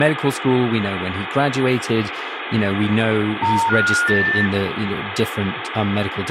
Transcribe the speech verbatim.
medical school. We know when he graduated. You know, we know he's registered in the you know, different um, medical